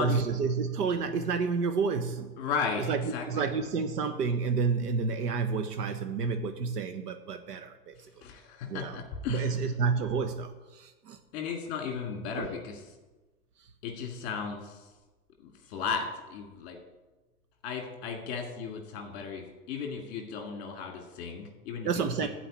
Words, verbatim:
It's, it's totally not. It's not even your voice. Right. It's like exactly. It's like you sing something, and then and then the A I voice tries to mimic what you're saying, but but better, basically. You know? But it's it's not your voice though. And it's not even better because it just sounds flat. Like I I guess you would sound better if even if you don't know how to sing. Even that's if what I'm saying.